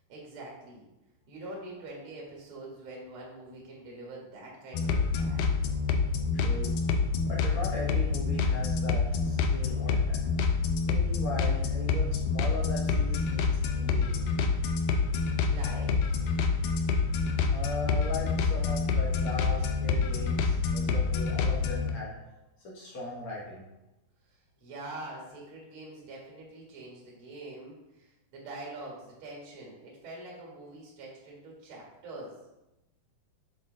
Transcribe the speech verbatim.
Exactly. You don't need twenty episodes when one movie can deliver that kind of impact. True, but not every movie has that scale or depth. Maybe why even smaller web series gets engaging. Like, Uh, like some of the last Scare Games, for example, all of them had such strong writing. yeah, Sacred Games definitely changed the game. The dialogues, the tension. It felt like a movie stretched into chapters.